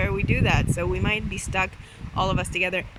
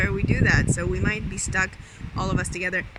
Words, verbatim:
We do that, so we might be stuck, all of us together.